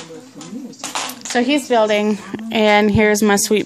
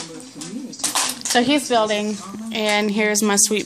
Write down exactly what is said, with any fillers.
So he's building, and here's my sweet